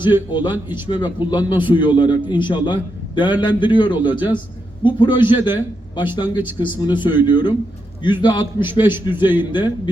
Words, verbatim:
olan içme ve kullanma suyu olarak inşallah değerlendiriyor olacağız. Bu projede başlangıç kısmını söylüyorum. yüzde altmış beş düzeyinde bir